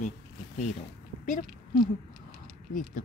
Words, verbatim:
Este, pero, pero, listo.